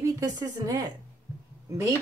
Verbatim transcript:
maybe this isn't it. Maybe